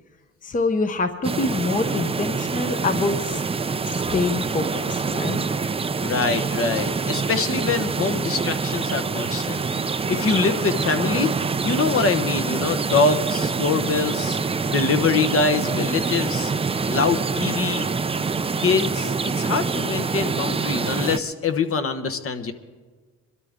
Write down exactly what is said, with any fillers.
So you have to be more intentional about s- staying focused, right? Right, right. Especially when home distractions are constant. If you live with family, you know what I mean, you know, dogs, doorbells, delivery guys, relatives, loud T V, kids. It's hard to maintain boundaries unless everyone understands you.